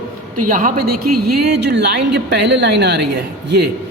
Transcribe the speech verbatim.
तो यहाँ पे देखिए ये जो लाइन के पहले लाइन आ रही है ये